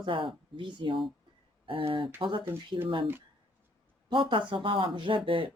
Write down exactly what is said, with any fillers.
poza wizją, poza tym filmem potasowałam, żeby